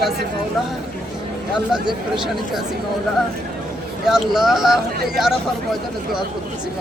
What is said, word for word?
কাছে মাওলা আল্লাহ যে পরেশানিতে আছি মাওলা আল্লাহ এই আরাফার ময়দানে দোয়া করতেছি।